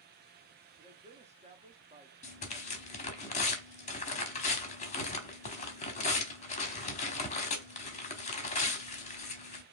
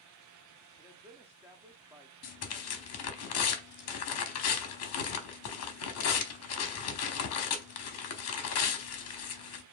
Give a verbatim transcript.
It has been established by...